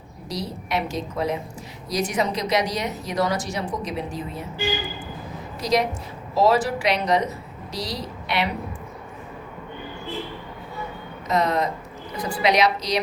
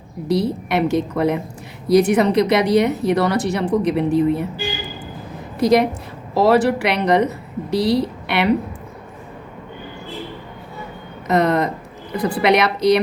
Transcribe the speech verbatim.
D M के equal है। ये चीज़ हमको क्या दी है, ये दोनों चीज़ हमको गिवन दी हुई हैं, ठीक है। और जो ट्रायंगल डी एम, सबसे पहले आप ए एम